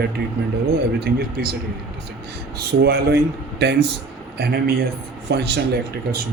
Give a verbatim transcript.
treatment or everything is preset. So allowing dense N M E F functional electrical